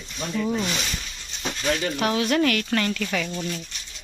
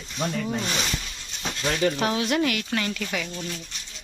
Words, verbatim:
Thousand eight ninety five ఉన్నాయి.